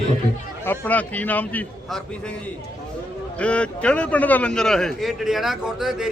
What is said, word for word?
ਆਪਣਾ ਕੀ ਨਾਮ ਜੀ? ਹਰਪ੍ਰੀਤ ਸਿੰਘ ਜੀ। ਇਹ ਕਿਹੜੇ ਪਿੰਡ ਦਾ ਲੰਗਰ ਆ ਇਹ? ਇਹ ਡੜਿਆਣਾ ਖੁਰਦ ਦੇ